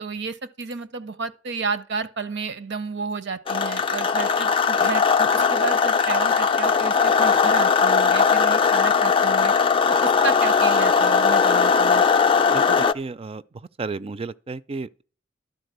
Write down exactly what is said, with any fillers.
तो ये सब चीज़ें मतलब बहुत यादगार पल में एकदम वो हो जाती हैं और घर पे घर उसके बाद जब ट्रैवल करके आप फिर से अपने घर आते होंगे, फिर वही खाना खाते होंगे, तो उसका क्या फ़ील रहता होगा मैं जानना चाहूँगी? बिल्कुल देखिए अ, बहुत सारे मुझे लगता है कि